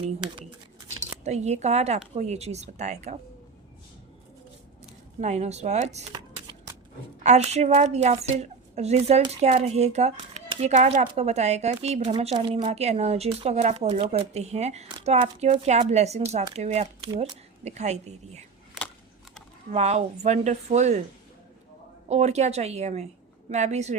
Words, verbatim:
नहीं होगी। तो ये कार्ड आपको ये चीज़ बताएगा। नाइन ऑफ स्वॉर्ड्स, आशीर्वाद या फिर रिजल्ट क्या रहेगा, ये कार्ड आपको बताएगा कि ब्रह्मचारिणी माँ की एनर्जीज़ को अगर आप फॉलो करते हैं तो आपकी ओर क्या ब्लेसिंग्स आते हुए आपकी ओर दिखाई दे रही है। Wow, wonderful. और क्या चाहिए हमें। मैं भी इस